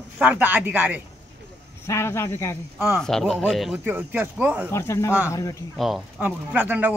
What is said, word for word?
शारदा अधिकारी शारदा अधिकारी अँ त्यसको प्रचण्ड